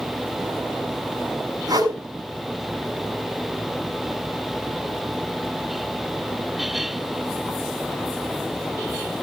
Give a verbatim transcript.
(no speech)